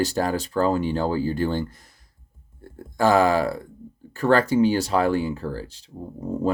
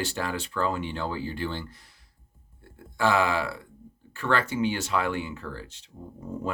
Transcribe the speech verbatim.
Status Pro and you know what you're doing, uh, correcting me is highly encouraged. When